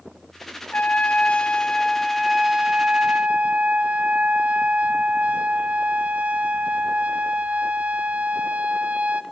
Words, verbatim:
(no speech)